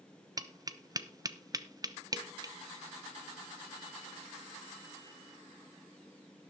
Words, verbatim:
(no speech)